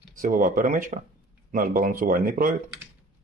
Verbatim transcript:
Силова перемичка, наш балансувальний провід.